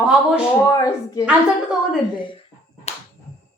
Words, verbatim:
অবশ্যই আনসারটা তো ও দেবে।